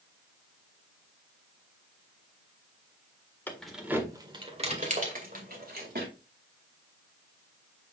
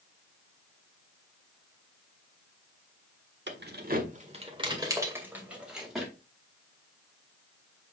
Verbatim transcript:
(no speech)